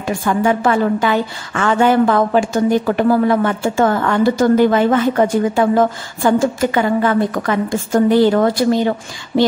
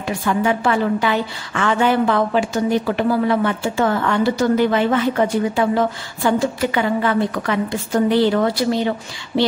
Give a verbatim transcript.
సందర్భాలు ఉంటాయి. ఆదాయం బాగుపడుతుంది, కుటుంబంలో మద్దతు అందుతుంది, వైవాహిక జీవితంలో సంతృప్తికరంగా మీకు కనిపిస్తుంది. ఈరోజు మీరు మీ